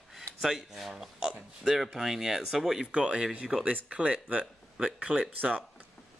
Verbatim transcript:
So they are, uh, they're a pain, yeah. So what you've got here is you've got this clip that that clips up